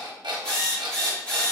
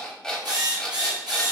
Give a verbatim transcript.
(no speech)